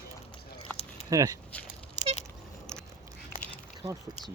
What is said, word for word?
Card footsie.